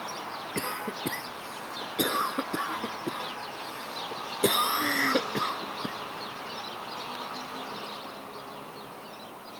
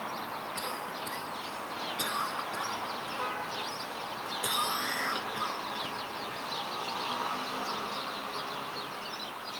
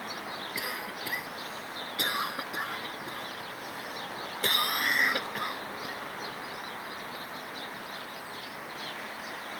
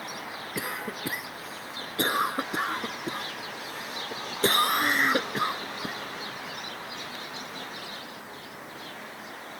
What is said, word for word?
(no speech)